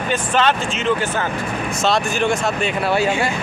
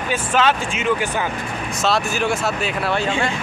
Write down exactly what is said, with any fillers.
पे सात जीरो के साथ सात जीरो के साथ देखना भाई हमें।